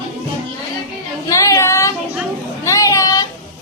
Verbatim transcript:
Nara! Nara!